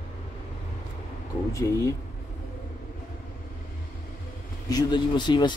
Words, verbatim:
Code aí. Ajuda de vocês vai ser